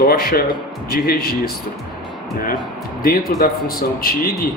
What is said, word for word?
tocha de registro, né? Dentro da função T I G,